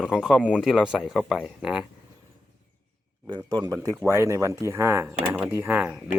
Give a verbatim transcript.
ของข้อมูลที่เราใส่เข้าไปนะเบื้องต้นบันทึกไว้ในวันที่ห้านะวันที่ห้าเดือน